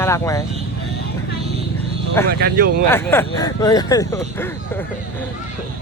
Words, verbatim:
น่ารักไหมเหมือนกันอยู่เหมือนเหมือนเหมือนกันอยู่